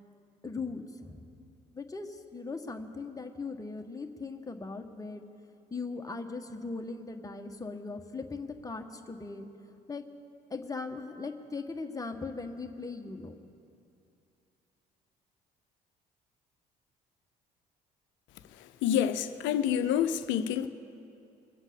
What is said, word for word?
roots, which is, you know, something that you rarely think about when you are just rolling the dice or you are flipping the cards today. Like exam like take an example when we play Uno. Yes, and you know, speaking